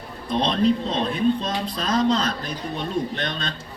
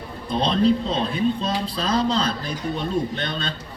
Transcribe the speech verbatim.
ตอนนี้พ่อเห็นความสามารถในตัวลูกแล้วนะ